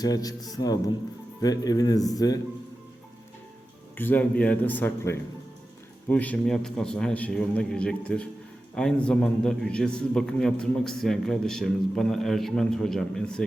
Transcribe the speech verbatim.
Güzel çıktısını alın ve evinizde güzel bir yerde saklayın. Bu işlemi yaptıktan sonra her şey yoluna girecektir. Aynı zamanda ücretsiz bakım yaptırmak isteyen kardeşlerimiz bana Ercüment Hocam Instagram